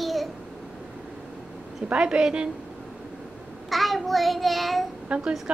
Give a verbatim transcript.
you. Say bye, Brayden. Bye, Brayden. Uncle Scott.